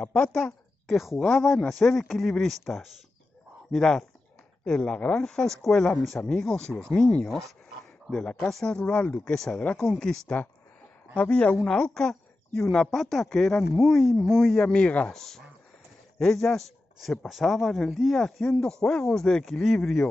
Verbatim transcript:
Pata que jugaban a ser equilibristas. Mirad, en la granja escuela mis amigos los niños de la casa rural Duquesa de la Conquista había una oca y una pata que eran muy, muy amigas. Ellas se pasaban el día haciendo juegos de equilibrio.